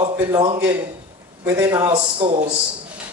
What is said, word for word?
of belonging within our schools.